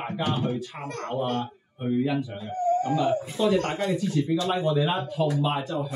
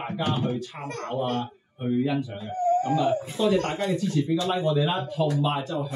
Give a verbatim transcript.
大家去參考啊，去欣賞嘅。咁啊，多謝大家嘅支持，俾個 like 我哋啦，同埋就